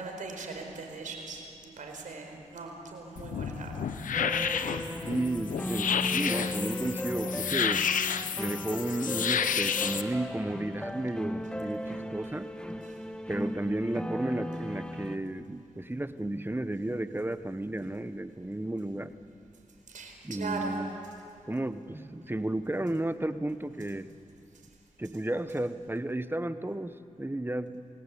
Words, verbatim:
bastante diferentes de ellos. Parece, no, estuvo muy buena la verdad. Sí, también coincido, creo que me dejó un, un, este, como una incomodidad medio, medio chistosa, pero también la forma en la, en la que, pues sí, las condiciones de vida de cada familia, ¿no? Dentro del mismo lugar. Y claro. Cómo pues, se involucraron, ¿no? A tal punto que, que pues ya, o sea, ahí, ahí estaban todos, ahí ya